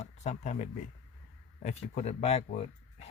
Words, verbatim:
sometimes it be, if you put it backward,